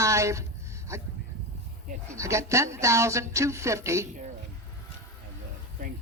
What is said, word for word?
I, I, I got ten thousand two hundred fifty.